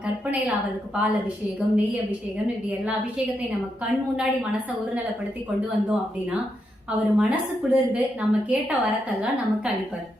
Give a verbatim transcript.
கற்பனையில் அவளுக்கு பால் அபிஷேகம், நெய் அபிஷேகம், இப்படி எல்லா அபிஷேகத்தையும் நம்ம கண் முன்னாடி மனசை ஒருநிலைப்படுத்தி கொண்டு வந்தோம் அப்படின்னா அவர் மனசு குளிர்ந்து நம்ம கேட்ட வரத்தெல்லாம் நமக்கு அளிப்பார்.